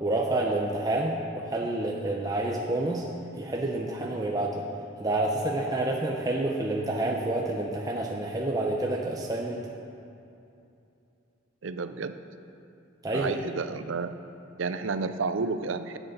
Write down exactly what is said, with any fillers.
ورافع الامتحان وحل اللي عايز بونص يحل الامتحان ويبعته. ده على اساس ان احنا عرفنا نحله في الامتحان في وقت الامتحان عشان نحله بعد كده كاساينمنت. ايه ده بجد؟ ايوه عادي، ده ده يعني احنا هنرفعه له كده